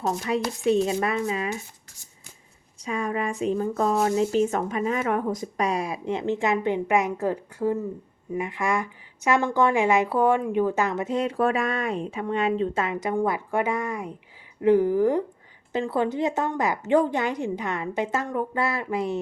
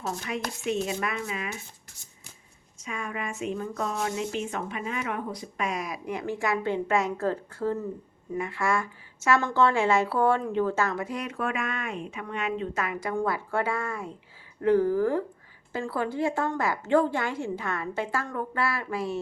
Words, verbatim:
ของไพ่ยิปซีกันบ้างนะชาวราศีมังกรในปีสองพันห้าร้อยหกสิบแปดเนี่ยมีการเปลี่ยนแปลงเกิดขึ้นนะคะชาวมังกรหลายๆคนอยู่ต่างประเทศก็ได้ทำงานอยู่ต่างจังหวัดก็ได้หรือเป็นคนที่จะต้องแบบโยกย้ายถิ่นฐานไปตั้งรกรากใน